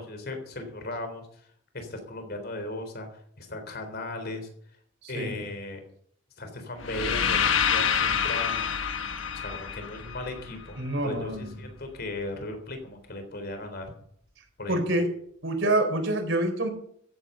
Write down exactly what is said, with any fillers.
Ser- Sergio Ramos, está el colombiano de Osa, está Canales, Sí, eh, está Estefan Vega en el, en el central. O sea, como que no es un mal equipo, pero yo sí no. siento que River Plate como que le podría ganar por ahí. Porque mucha, muchas, yo he visto